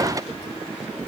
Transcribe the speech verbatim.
(no speech)